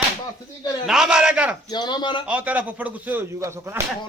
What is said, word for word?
ਬਸ ਦੀ ਕਰਿਆ ਨਾ ਮਾਰਿਆ ਕਰ ਕਿਉਂ ਨਾ ਮਾਰਾਂ ਉਹ ਤੇਰਾ ਫੁੱਫੜ ਗੁੱਸੇ ਹੋ ਜਾਊਗਾ ਸੁਖਣਾ